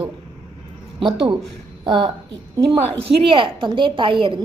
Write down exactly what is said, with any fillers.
ಮತ್ತು ನಿಮ್ಮ ಹಿರಿಯ ತಂದೆ ತಾಯಿಯರಿಂದ